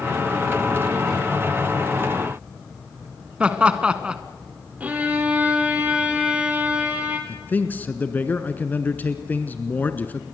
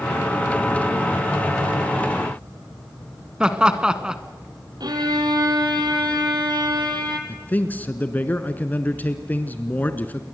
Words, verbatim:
"Methinks," said the beggar, "I can undertake things more difficult."